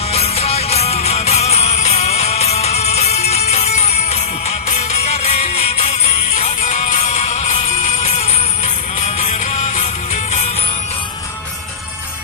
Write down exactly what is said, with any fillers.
(no speech)